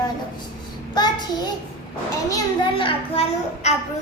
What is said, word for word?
પછી એની અંદર નાખવાનું આપણું